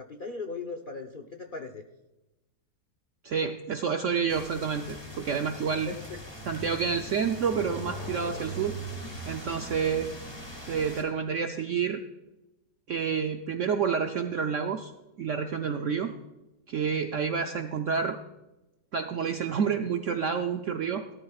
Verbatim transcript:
capital y luego irnos para el sur. ¿Qué te parece? Sí, eso, eso haría yo exactamente. Porque además que igual Santiago queda en el centro, pero más tirado hacia el sur. Entonces te, te recomendaría seguir eh, primero por la región de los lagos y la región de los ríos, que ahí vas a encontrar, tal como le dice el nombre, muchos lagos, muchos ríos.